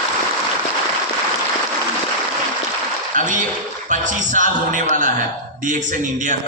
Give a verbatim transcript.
अभी पच्चीस साल होने वाला है डी एक्स एन इंडिया